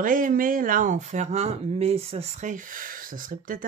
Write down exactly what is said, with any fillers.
J'aurais aimé là en faire un, mais ça serait, ça serait peut-être